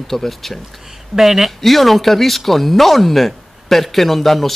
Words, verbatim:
cento per cento. Bene. Io non capisco non perché non danno